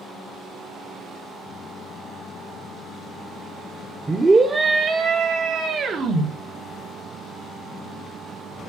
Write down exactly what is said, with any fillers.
Wow!